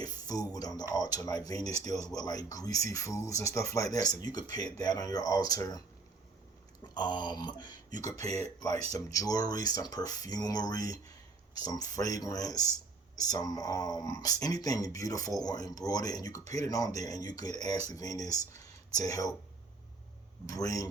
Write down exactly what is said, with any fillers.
food on the altar. Like Venus deals with like greasy foods and stuff like that. So you could put that on your altar. Um, you could put like some jewelry, some perfumery, some fragrance, some um anything beautiful or embroidered, and you could put it on there, and you could ask Venus to help bring